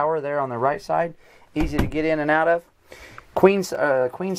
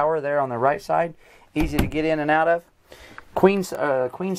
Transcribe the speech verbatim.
Tower there on the right side, easy to get in and out of. Queen uh, queen